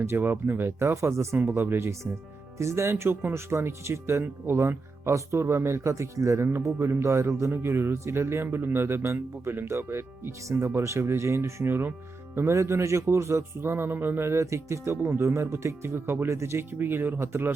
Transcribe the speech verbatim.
cevabını ve daha fazlasını bulabileceksiniz. Dizide en çok konuşulan iki çiftten olan Astor ve Melkat ikililerinin bu bölümde ayrıldığını görüyoruz. İlerleyen bölümlerde ben bu bölümde ikisinin de barışabileceğini düşünüyorum. Ömer'e dönecek olursak Suzan Hanım Ömer'e teklifte bulundu. Ömer bu teklifi kabul edecek gibi geliyor. Hatırlarsınız.